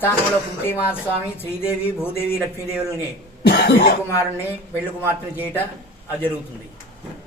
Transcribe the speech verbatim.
స్థానంలో కుంతిమాస్వామి శ్రీదేవి భూదేవి లక్ష్మీదేవులని పెళ్లి కుమారుని పెళ్లి కుమార్తెను చేయట అది జరుగుతుంది.